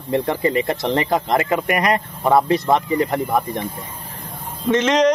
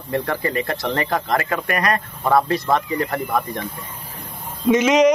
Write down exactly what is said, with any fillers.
मिलकर के लेकर चलने का कार्य करते हैं और आप भी इस बात के लिए भली भांति जानते हैं। नीली